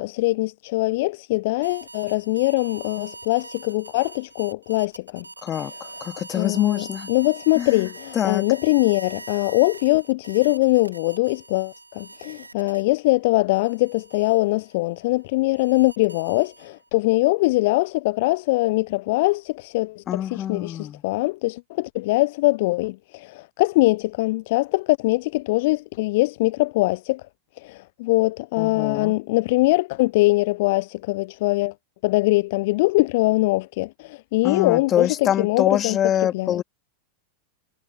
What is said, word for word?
Средний человек съедает э, размером э, с пластиковую карточку пластика. Как? Как это А, возможно? Ну вот смотри, а, Так. например, а, он пьет бутилированную воду из пластика. А, Если эта вода где-то стояла на солнце, например, она нагревалась, то в нее выделялся как раз э, микропластик, все вот эти токсичные Ага. вещества, то есть он потребляется водой. Косметика. Часто в косметике тоже есть и есть микропластик. Вот, а, Ого. н- например, контейнеры пластиковые человек подогреть там еду в микроволновке, и А, он то тоже есть там таким образом тоже потребляет.